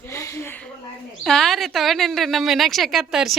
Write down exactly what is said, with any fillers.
ಹಾಂ ರೀ ತೊಗೊಂಡೇನಿ ರೀ ನಮ್ಮ ಮೀನಾಕ್ಷಿ ಅಕ್ಕ ತರ್ಸಿ